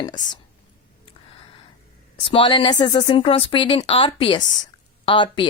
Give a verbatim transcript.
minus. Small ns is the synchronous speed in R P S. R P